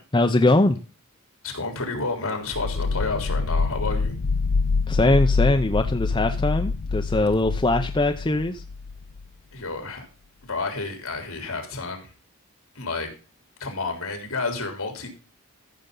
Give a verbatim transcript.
How's it going? It's going pretty well, man. I'm just watching the playoffs right now. How about you? Same, same. You watching this halftime? This uh, little flashback series? Yo, bro, I hate I hate halftime. Like, come on, man. You guys are multi